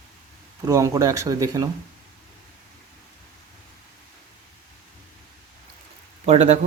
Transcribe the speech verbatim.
পুরো অঙ্কটা একসাথে দেখে নাও। পরেরটা দেখো,